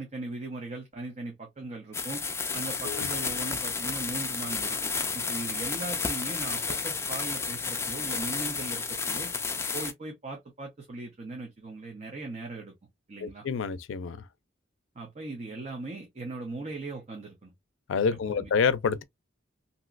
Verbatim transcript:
தனித்தனி விதிமுறைகள், தனித்தனி பக்கங்கள் இருக்கும். அந்த பக்கங்கள் ஒவ்வொன்னும் பார்த்தீங்கன்னா மூன்று, நான்கு இருக்கும். இப்போ இது எல்லாத்தையுமே நான் அப்பப்போ கால்ல பேசுறப்போ, இல்ல மின்னஞ்சல்ல இருக்கப்போ போய் போய் பார்த்து பார்த்து சொல்லிட்டு இருந்தேன்னு வச்சுக்கோங்களேன், நெறைய நேரம் எடுக்கும் இல்லைங்களா? நிச்சயமா, நிச்சயமா. அப்ப இது எல்லாமே என்னோட மூளையிலேயே உட்காந்துருக்கணும் அதுக்கு உங்கள எப்பவுமே. தயார்படுத்தி